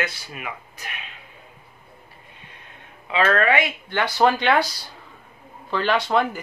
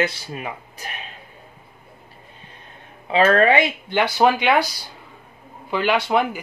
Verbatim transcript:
Guess not. Alright, last one class. For last one,